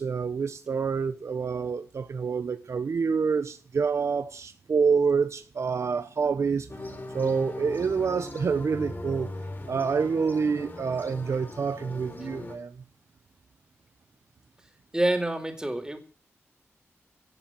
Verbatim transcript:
uh, we start about talking about like careers, jobs, sports, uh, hobbies. So it, it was really cool. Uh, I really uh, enjoyed talking with you, man. Yeah, no, me too. It